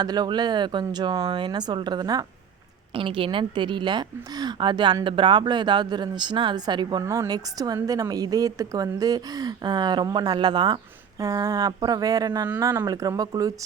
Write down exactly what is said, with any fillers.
அதில் உள்ள கொஞ்சம் என்ன சொல்கிறதுனா எனக்கு என்னன்னு தெரியல. அது அந்த ப்ராப்ளம் ஏதாவது இருந்துச்சுன்னா அது சரி பண்ணணும். நெக்ஸ்ட்டு வந்து நம்ம இதயத்துக்கு வந்து ரொம்ப நல்லதான். அப்புறம் வேறு என்னென்னா நம்மளுக்கு ரொம்ப குளிர்ச்சி